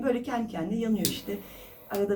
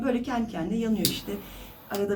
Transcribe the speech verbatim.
Böyle kendi kendine yanıyor işte. Arada